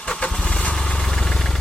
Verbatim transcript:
(no speech)